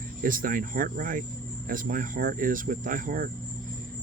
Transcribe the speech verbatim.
Is thine heart right, as my heart is with thy heart?